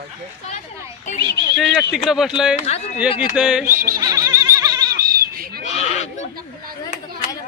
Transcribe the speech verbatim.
ते एक तिकडे बसलंय, एक इथे.